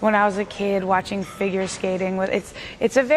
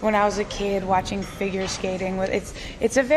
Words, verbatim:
when I was a kid watching figure skating. It's, it's a very